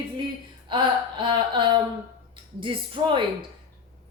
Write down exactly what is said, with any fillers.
uh, uh, um, destroyed